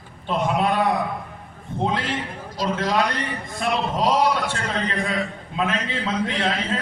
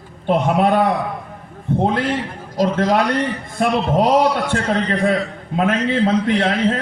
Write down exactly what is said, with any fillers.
तो हमारा होली और दिवाली सब बहुत अच्छे तरीके से मनाएंगी, मनती आई है।